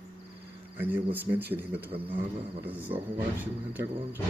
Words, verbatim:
Ein junges Männchen hier mit drin habe, aber das ist auch ein Weibchen im Hintergrund.